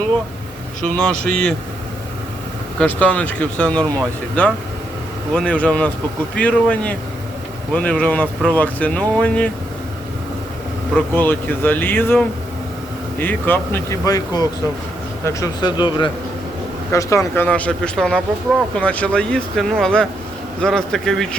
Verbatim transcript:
що в нашої каштаночки все нормасик, да? Вони вже в нас покупіровані, вони вже в нас провакциновані, проколоті залізом і капнуті байкоксом. Так що все добре. Каштанка наша пішла на поправку, почала їсти, ну але зараз таке відчуття.